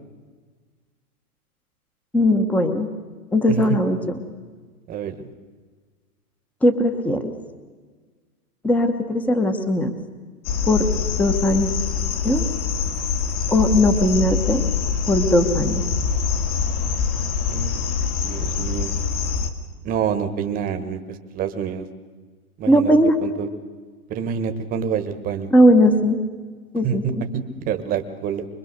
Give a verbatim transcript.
Mm, bueno, entonces ahora voy yo. A ver, ¿Qué prefieres? ¿Dejarte crecer las uñas por dos años o no peinarte por dos años? Dios mío. No, no peinarme, pues las uñas. No Imagínate peinar. cuando, pero imagínate cuando vaya al baño. Ah, bueno, sí. Sí, sí, sí. Maricar la cola.